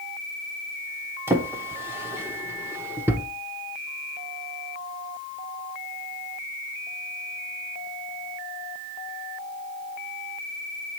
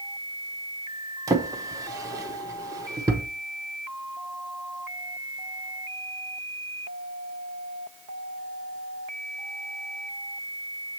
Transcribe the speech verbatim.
(no speech)